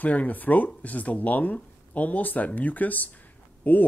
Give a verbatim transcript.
clearing the throat. This is the lung, almost, that mucus. Or